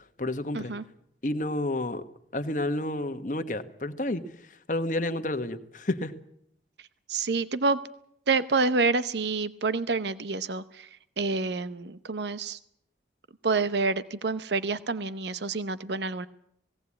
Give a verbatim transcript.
Por eso compré. Ujú. Y no, al final no, no me queda. Pero está ahí. Algún día le voy a encontrar el dueño. Sí, tipo, te podés ver así por internet y eso. Eh, ¿cómo es? Podés ver tipo en ferias también y eso, si no, tipo en alguna.